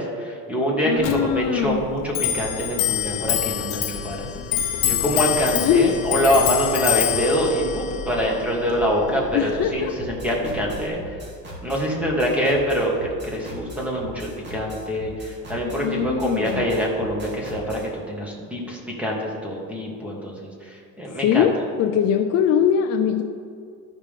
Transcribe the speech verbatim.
Y hubo un día que mi papá me echó mucho picante en el pulgar para que no me chupara. Yo como alcancé, o lavamanos me lavé el dedo y pum, para adentro del dedo de la boca, pero eso sí, se sentía picante. No sé si tendrá que ver, pero crecí gustándome mucho el picante. También por el tipo de comida callejera de Colombia que sea para que tú tengas tips picantes de todo tipo, entonces eh, me Sí, encanta. porque yo en Colombia, a mí